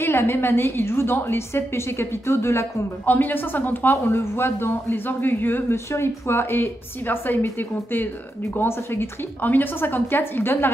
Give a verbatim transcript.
Et la même année, il joue dans Les sept péchés capitaux de Lacombe. En mille neuf cent cinquante-trois, on le voit dans Les Orgueilleux, Monsieur Ripois et Si Versailles m'était compté euh, du grand Sacha Guitry. En mille neuf cent cinquante-quatre, il donne la